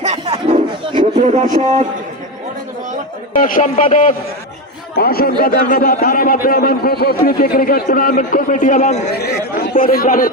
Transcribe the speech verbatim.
দর্শক সম্পাদক অসংখ্য ধন্যবাদ ধারাবাহিক উপস্থিতি ক্রিকেট টুর্নামেন্ট কমিটি এবং স্পোর্টিং ক্লাবের